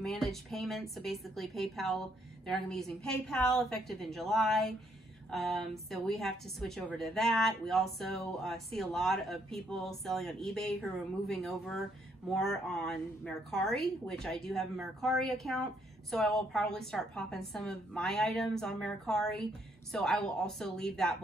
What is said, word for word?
Manage payments, so basically PayPal, they're not going to be using PayPal effective in July. Um, so we have to switch over to that. We also uh, see a lot of people selling on eBay who are moving over more on Mercari, which I do have a Mercari account. So I will probably start popping some of my items on Mercari. So I will also leave that